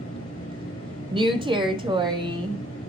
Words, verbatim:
New territory.